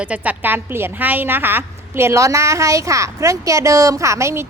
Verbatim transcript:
จะจัดการเปลี่ยนให้นะคะเปลี่ยนล้อหน้าให้ค่ะเครื่องเกียร์เดิมค่ะไม่มี